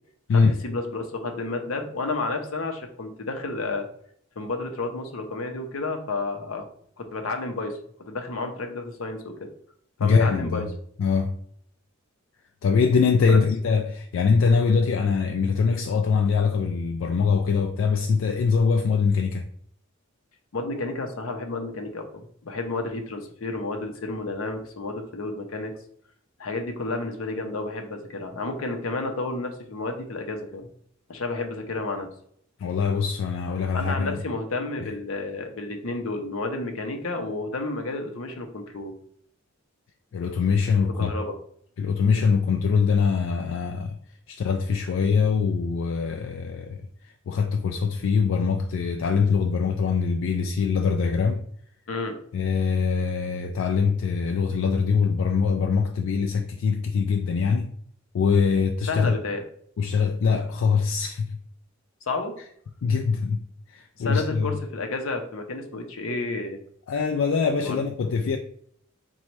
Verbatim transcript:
خدت امم. سي بلس بلس وخدت المات لاب. وانا مع نفسي انا عشان كنت داخل آه، في مبادره رواد مصر الرقميه دي وكده، فكنت بتعلم بايثون، كنت داخل معاهم تراك داتا ساينس وكده، فمتعلم جامد ده. بايثون. اه. طب ايه الدنيا، انت انت بس انت يعني انت ناوي دلوقتي، انا ميكاترونكس اه طبعا ليها علاقه بالبرمجه وكده وبتاع، بس انت ايه نظامك بقى في مواد الميكانيكا؟ مواد ميكانيكا الصراحه بحب مواد ميكانيكا أوي. بحب مواد الهيت ترانسفير ومواد الثيرموداينامكس ومواد الفلويد ميكانكس. الحاجات دي كلها بالنسبه لي جامده وبحب اذاكرها. انا ممكن كمان اطور نفسي في المواد دي في الاجازه كمان، عشان بحب اذاكرها مع نفسي. والله بص انا هقول لك على انا عن حاجه. نفسي مهتم بال... بالاثنين دول، مواد الميكانيكا، ومهتم بمجال الاوتوميشن والكنترول الاوتوميشن في والكنترول. كهرباء. الاوتوميشن والكنترول ده انا أنا اشتغلت فيه شويه و... وخدت كورسات فيه وبرمجت، اتعلمت لغه برمجه طبعا للبي ال سي اللادر دايجرام. امم. آه، اتعلمت لغة اللادر دي وبرمجت بإيه لسات كتير كتير جدا يعني. سهله واشتغلت. بدايه. واشتغلت لا خالص. صعب. جدا. بس انا نازل كورس واشتغلت. في الاجازه في مكان اسمه اتش اي. آه ما ده يا باشا ده انا كنت فيه.